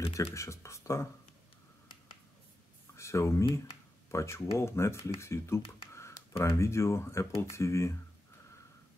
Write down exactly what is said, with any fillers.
Библиотека сейчас пуста. Xiaomi, Patch Wall, Netflix, YouTube, Prime Video, Apple ти ви,